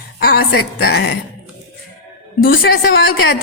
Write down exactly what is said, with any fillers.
आ सकता है। दूसरा सवाल कहता